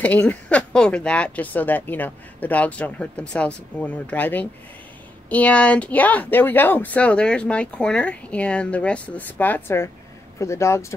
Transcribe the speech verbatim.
thing over that, just so that, you know, the dogs don't hurt themselves when we're driving. And yeah, there we go. So there's my corner, and the rest of the spots are for the dogs to